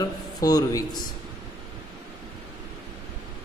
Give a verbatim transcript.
four weeks.